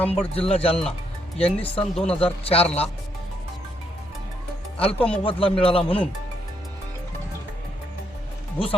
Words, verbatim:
अंबड जिल्हा जालना यांनी सन दोन हजार चारला अल्प मोबदला मिळाला म्हणून